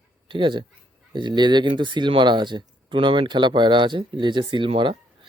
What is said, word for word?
ঠিক আছে। এই যে লেজে কিন্তু সিল মারা আছে, টুর্নামেন্ট খেলা পায়রা আছে, লেজে সিল মারা।